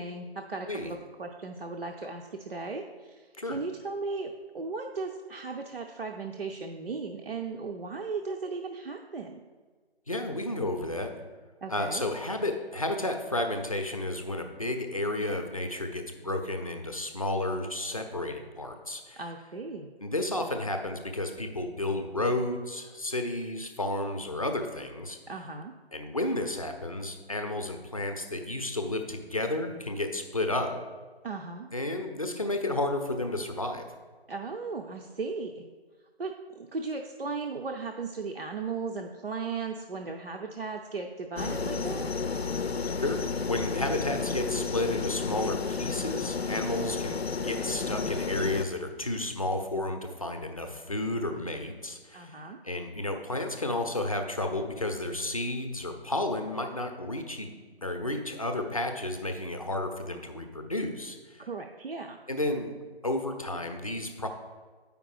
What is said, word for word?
Hey, I've got a couple of Hey, questions I would like to ask you today. Can you sure. tell me, what does habitat fragmentation mean and why does it even happen? Yeah, we can go over that. Uh, Okay. so, habit habitat fragmentation is when a big area of nature gets broken into smaller, separated parts. I see. And this often happens because people build roads, cities, farms, or other things. Uh-huh. And when this happens, animals and plants that used to live together can get split up, Uh-huh. and this can make it harder for them to survive. Oh, I see. But could you explain what happens to the animals and plants when their habitats get divided like that? Sure. When habitats get split into smaller pieces, animals can get stuck in areas that are too small for them to find enough food or mates. Uh-huh. And, you know, plants can also have trouble because their seeds or pollen might not reach e- or reach other patches, making it harder for them to reproduce. Correct, yeah. And then over time, these problems